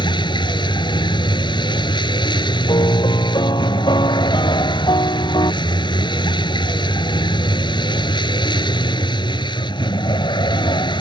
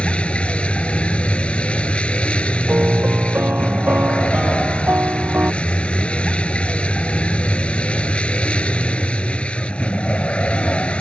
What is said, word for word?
(no speech)